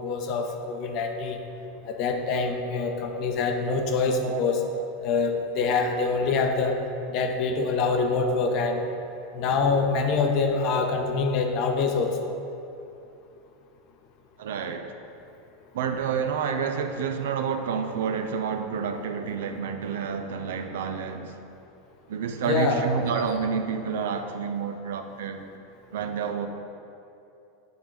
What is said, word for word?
because of COVID nineteen. At that time, uh, companies had no choice because uh, they have they only have the that way to allow remote work, and now many of them are continuing that nowadays also. Right. But uh, you know, I guess it's just not about comfort, it's about productivity, like mental health and life balance. Because studies show that how Yeah, many people are actually more productive when they're